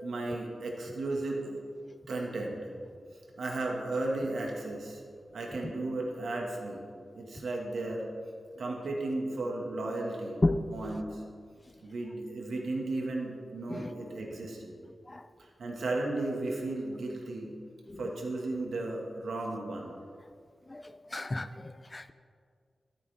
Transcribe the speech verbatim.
my exclusive content. I have early access. I can do it ad free. It's like they're competing for loyalty points. We, we didn't even know it existed. And suddenly we feel guilty for choosing the wrong one.